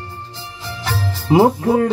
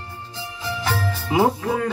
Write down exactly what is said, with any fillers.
मुकुड़